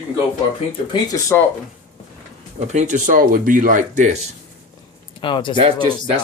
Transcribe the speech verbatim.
You can go for a pinch. A pinch of salt. A pinch of salt would be like this. Oh, just that's just that's.